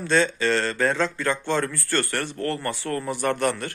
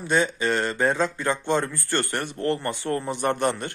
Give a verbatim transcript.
de e, berrak bir akvaryum istiyorsanız bu olmazsa olmazlardandır.